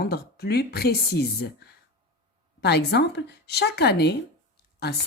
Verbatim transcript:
rendre plus précise. Par exemple, chaque année, à